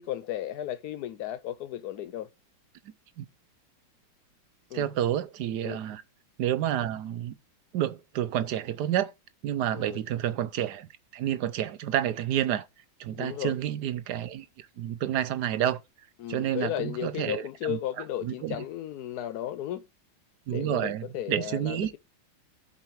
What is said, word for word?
còn trẻ hay là khi mình đã có công việc ổn định rồi? Theo Ừm, tớ ấy thì, ừm, ờ, nếu mà được từ còn trẻ thì tốt nhất, nhưng mà bởi ừm, vì thường thường còn trẻ, thanh niên còn trẻ, chúng ta là thanh niên mà, chúng ta đúng chưa rồi. nghĩ đến cái việc, tương lai sau này đâu, cho Ừm, nên với là lại cũng nhiều có khi thể nó cũng là chưa một có cái khoảng độ chín chắn nào đó, đúng không? đúng Để mà rồi, mình có thể, để suy à, làm được nghĩ. cái